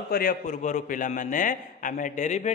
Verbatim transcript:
करिया पूर्वरु पिला माने आमे डेरिवेटिव